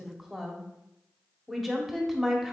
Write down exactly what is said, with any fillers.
the club. We jumped into my car